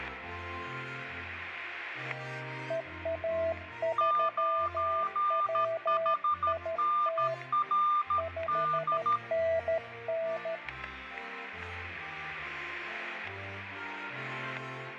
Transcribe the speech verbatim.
(no speech)